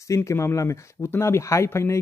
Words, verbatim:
scene के मामला में उतना भी हाई फाई नहीं